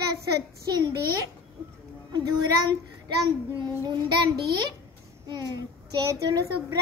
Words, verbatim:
వచ్చింది, దూరం ఉండండి, చేతులు శుభ్రం